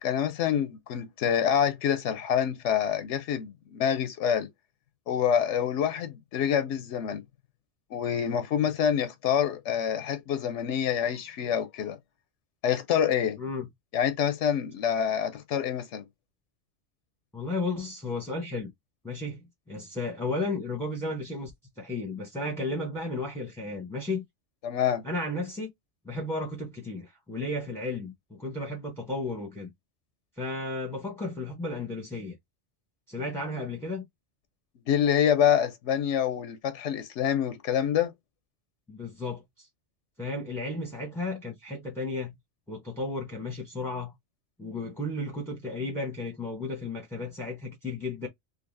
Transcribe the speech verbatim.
أنا مثلا كنت قاعد كده سرحان فجا في دماغي سؤال. هو لو الواحد رجع بالزمن والمفروض مثلا يختار آه، حقبة زمنية يعيش فيها أو كده، هيختار إيه؟ امم يعني أنت مثلا لا هتختار إيه مثلا؟ والله بص، هو سؤال حلو. ماشي، بس اولا الرجوع بالزمن ده شيء مستحيل، بس انا هكلمك بقى من وحي الخيال. ماشي. تمام. انا عن نفسي بحب اقرا كتب كتير وليا في العلم، وكنت بحب التطور وكده. فبفكر في الحقبه الاندلسيه. سمعت عنها قبل كده؟ دي اللي هي بقى أسبانيا والفتح الإسلامي والكلام ده. بالظبط. فاهم، العلم ساعتها كان في حته تانية، والتطور كان ماشي بسرعه، وكل الكتب تقريبا كانت موجوده في المكتبات ساعتها كتير جدا.